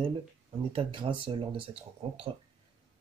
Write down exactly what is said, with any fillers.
En état de grâce lors de cette rencontre.